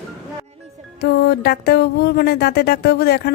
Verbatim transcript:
তো ডাক্তারবাবু মানে দাঁতের ডাক্তারবাবু দেখানো